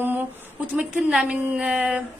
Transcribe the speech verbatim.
وتمكنا من